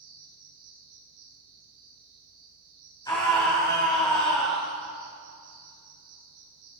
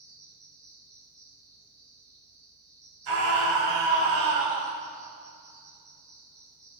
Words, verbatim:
(no speech)